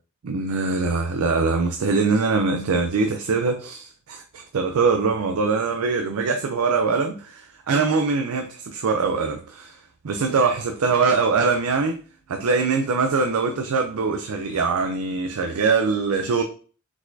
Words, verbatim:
لا لا لا، مستحيل ان انا لما لما تيجي تحسبها تلات ارباع الموضوع ده. انا لما باجي لما باجي احسبها ورقه وقلم، انا مؤمن ان هي بتحسبش ورقه وقلم. بس انت لو حسبتها ورقه وقلم يعني، هتلاقي ان انت مثلا لو انت شاب وشغ... يعني شغال شغل